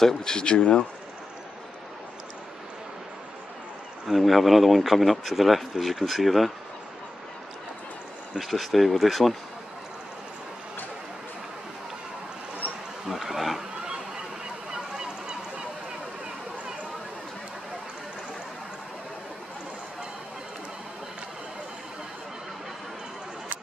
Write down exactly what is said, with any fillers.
which is due now. And then we have another one coming up to the left, as you can see there. Let's just stay with this one. Look at that.